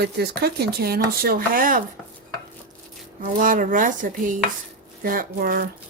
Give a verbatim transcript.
With this cooking channel, she'll have a lot of recipes that were